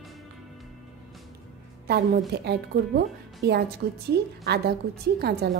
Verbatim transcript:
তার মধ্যে অ্যাড করব পেঁয়াজ কুচি, আদা কুচি, কাঁচা লঙ্কা।